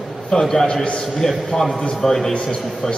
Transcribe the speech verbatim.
Fellow graduates, we have pondered this very day since we first